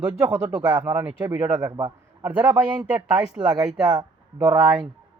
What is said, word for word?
ধৈর্য কতটুকু আপনারা নিশ্চয়ই ভিডিওটা দেখবা। আর যারা ভাই আইনতে টাইলস লাগাইতা ডরাইন